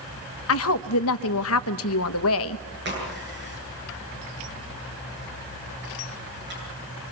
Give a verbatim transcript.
I hope that nothing will happen to you on the way.